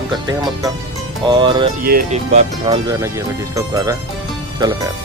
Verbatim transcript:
करते हैं हम अपना। और ये एक बार पठान जो है ना, ये हमें डिस्टर्ब कर रहा है। चलो खैर।